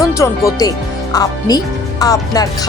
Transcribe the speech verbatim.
নিয়ন্ত্রণ করতে আপনি আপনার